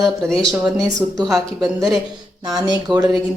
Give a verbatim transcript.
ಪ್ರದೇಶವನ್ನೇ ಸುತ್ತು ಹಾಕಿ ಬಂದರೆ ನಾನೇ ಗೌಡರಿಗಿಂತ